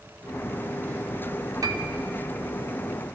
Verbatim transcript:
(no speech)